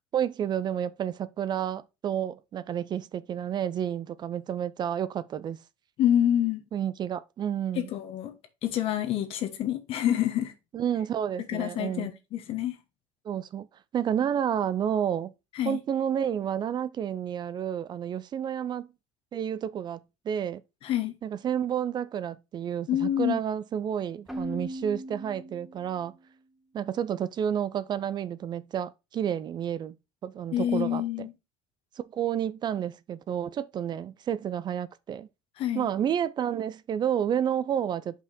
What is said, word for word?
ぽいけど、でもやっぱり桜と、なんか歴史的なね、寺院とかめちゃめちゃ良かったです。うーん。雰囲気が。う結ん。構、一番いい季節に うん、そうです桜ね。うん。咲いてる時ですね。そうそう。なんか奈良の、はい。本当のメインは奈良県にある、あの、吉野山っていうとこがあって、はい。なんか千本桜っていううーそう桜ん。がすごい、あの、密集して生えてるから、なんかちょっと途中の丘から見るとめっちゃ綺麗に見えるとあのえところがあって、ー、そこに行ったんですけど、ちょっとね、季節が早くて、はい。まあ見えたんですけど、上の方はちょっ